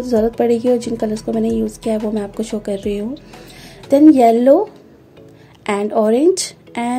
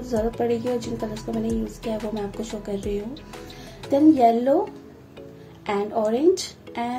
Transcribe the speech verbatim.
ज़रूरत पड़ेगी और जिन कलर्स को मैंने यूज़ किया है वो मैं आपको शो कर रही हूँ। Then yellow and orange and